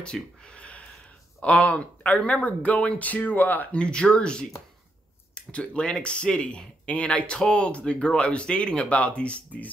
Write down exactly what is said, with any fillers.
to. Um, I remember going to uh, New Jersey, to Atlantic City, and I told the girl I was dating about these these